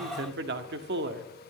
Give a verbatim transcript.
Tim for Doctor Fuller.